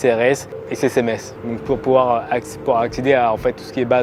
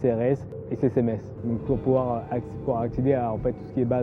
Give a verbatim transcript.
C R S et C S M S, donc pour pouvoir pour accéder à en fait tout ce qui est base